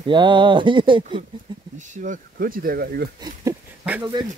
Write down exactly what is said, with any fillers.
야, 이게. 이 씨발, 거지 대가, 이거. 한노백이.